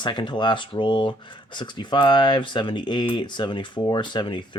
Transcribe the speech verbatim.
second to last roll, sixty-five, seventy-eight, seventy-four, seventy-three.